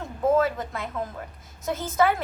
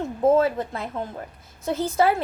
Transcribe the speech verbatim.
bored with my homework. So he started